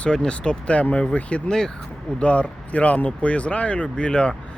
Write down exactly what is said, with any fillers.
Сьогодні з топ-теми вихідних – удар Ірану по Ізраїлю біля